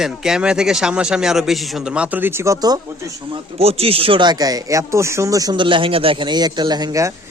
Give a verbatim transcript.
Camera থেকে সামনাসামনি আরো বেশি সুন্দর। মাত্র দিচ্ছি কত? পঁচিশশো টাকায়। এত সুন্দর সুন্দর লেহেঙ্গা দেখেন, এই একটা লেহেঙ্গা